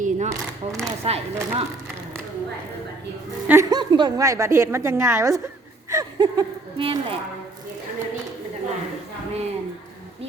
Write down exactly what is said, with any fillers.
เนาะของแม่ใส่เลยเนาะเบิ่งไหวบัดเห็ดมันจะง่ายวะแม่นแหละแม่น